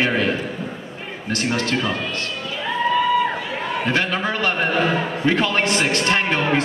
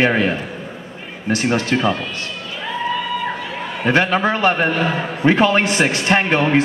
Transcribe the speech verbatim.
area. Missing those two couples. Event number eleven, recalling six, Tango.